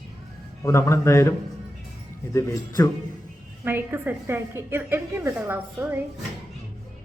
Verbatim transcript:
അപ്പോൾ നമ്മളെന്തായാലും ഇത് വെച്ചു, മൈക്ക് സെറ്റാക്കി. എനിക്കുണ്ട് ഗ്ലാസ്.